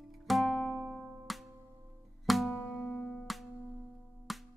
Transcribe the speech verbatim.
(no speech)